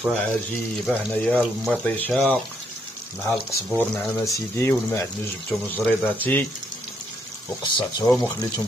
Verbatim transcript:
عجيبه هنايا المطيشه مع القزبور. نعم اسيدي والمعدنوس جبتهم الجريداتي وقصعتهم وخليتهم